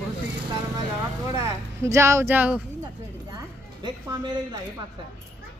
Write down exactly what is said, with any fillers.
जाओ जाओ देख मेरे भी लागे पास है।